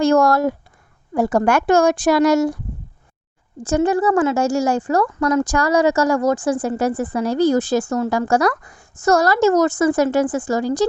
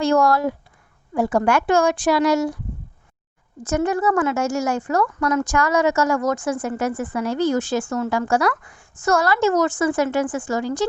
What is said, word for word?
you all, welcome back to our channel. General గా మన daily life లో మనం చాలా రకాల వర్డ్స్ అండ్ సెంటెన్సెస్ అనేవి యూస్ చేస్తూ ఉంటాం కదా. సో అలాంటి వర్డ్స్ అండ్ సెంటెన్సెస్ లో నుంచి